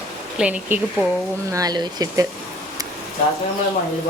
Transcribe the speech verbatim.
ക്ലിനിക്കിലേക്ക് പോകും എന്നാലോചിച്ചിട്ട്.